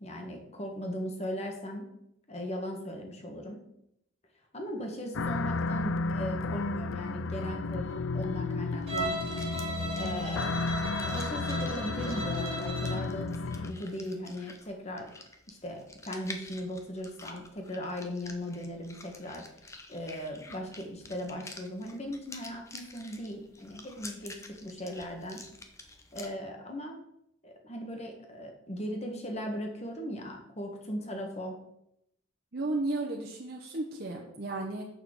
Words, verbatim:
Yani korkmadığımı söylersem, eee, yalan söylemiş olurum. Ama başarısız olmaktan, eee, korkmuyorum. Yani genel korkum ondan kaynaklanmıyor. Eee, başarısız olabilirim bu arada. O kadar da sıkıntı değil. Hani tekrar, işte, kendi işime batırırsam tekrar ailemin yanına dönerim. Tekrar, eee, başka işlere başvururum. Hani benim için hayatın sonu değil. Hani hepimiz geçtik bu şeylerden. Eee, ama, eee, hani, böyle, eee, geride bir şeyler bırakıyorum ya, korktuğum taraf o. Yo, niye öyle düşünüyorsun ki? Yani